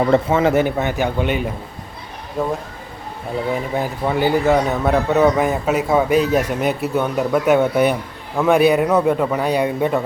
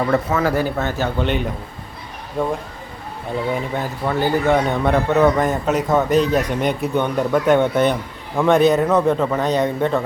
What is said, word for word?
આપણે ફોન જ એની પાસેથી આગળ લઈ લેવું બરાબર. ચાલો હવે એની પાસેથી ફોન લઈ લીધો અને અમારા પરવાભાઈ અહીંયા કળી ખાવા બેસી ગયા છે. મેં કીધું અંદર બતાવ્યા હતા એમ અમારી યારે ન બેઠો પણ અહીંયા આવીને બેઠો.